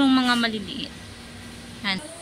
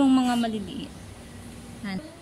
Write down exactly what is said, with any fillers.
Yung mga maliliit. Yan.